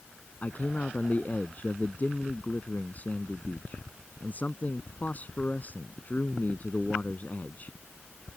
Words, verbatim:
I came out on the edge of the dimly glittering sandy beach, and something phosphorescent drew me to the water's edge.